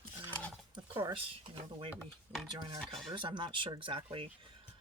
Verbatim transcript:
Uh, of course, you know, the way we, we join our covers. I'm not sure exactly